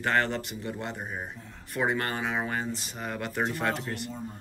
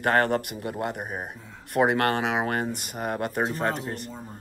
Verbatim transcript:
Dialed up some good weather here. Yeah. forty mile an hour winds, uh, about thirty-five degrees. A little warmer.